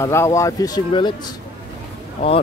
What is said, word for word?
Rawai Fishing Village on